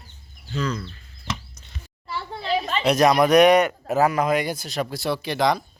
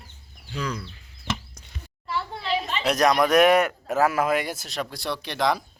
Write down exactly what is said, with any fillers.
হুম এই যে আমাদের রান্না হয়ে গেছে, সবকিছু ওকে ডান।